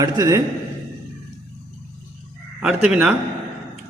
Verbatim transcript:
அடுத்தது அடுத்த வினா